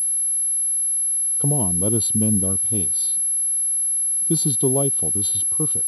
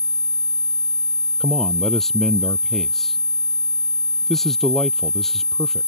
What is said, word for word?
Come on, let us mend our pace. This is delightful, this is perfect.